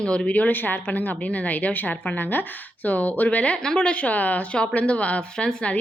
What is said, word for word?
நீங்கள் ஒரு வீடியோவில் ஷேர் பண்ணுங்கள் அப்படின்னு அந்த ஐடியாவை ஷேர் பண்ணாங்க. ஸோ ஒருவேளை நம்மளோட ஷா ஷாப்லேருந்து ஃப்ரெண்ட்ஸ் நிறைய